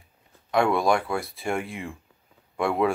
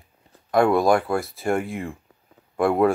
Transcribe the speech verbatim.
I will likewise tell you by what